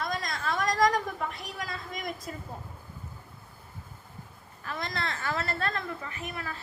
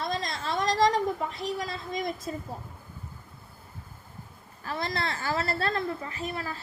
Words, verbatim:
அவனை அவனை தான் நம்ம பகைவனாகவே வச்சுருப்போம். அவனை அவனை தான் நம்ம பகைவனாக